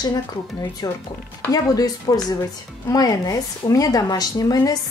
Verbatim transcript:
на крупную терку. Я буду использовать майонез. У меня домашний майонез